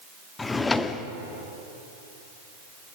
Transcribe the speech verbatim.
(no speech)